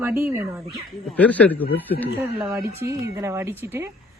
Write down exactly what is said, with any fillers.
வடி வேணும் அதுக்கு பெருசு எடுக்கு பெருசு வடிச்சு இதுல வடிச்சிட்டு